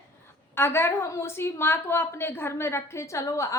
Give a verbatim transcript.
अगर हम उसी माँ को अपने घर में रखे, चलो